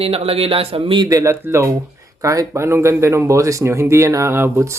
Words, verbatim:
Nakalagay lang sa middle at low. Kahit pa anong ganda ng boses nyo, hindi yan aabot